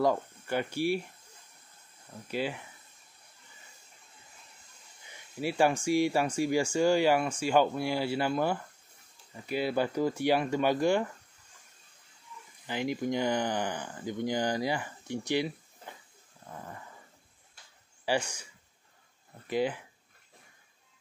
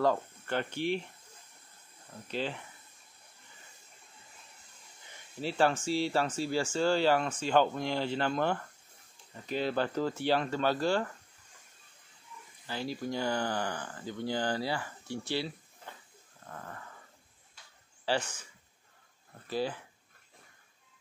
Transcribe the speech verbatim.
Lauk kaki. Okey. Ini tangsi tangsi biasa yang si Hawk punya jenama. Okey, lepas tu tiang tembaga. Nah, ini punya dia punya ni lah, cincin. Uh, S. Okey.